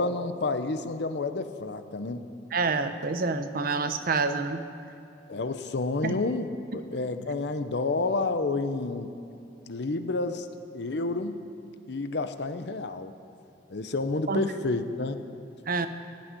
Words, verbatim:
num país onde a moeda é fraca, né? É, pois é, como é o nosso caso, né? É o sonho é ganhar em dólar ou em libras, euro e gastar em real. Esse é o mundo perfeito, né? É.